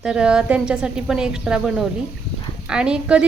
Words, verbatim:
तर त्यांच्यासाठी पण एक्स्ट्रा बनवली. आणि कधी